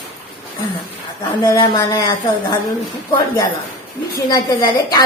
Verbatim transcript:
आता आम्हाला मला असं घालून फुकट गेला. विशिनाच्या झाले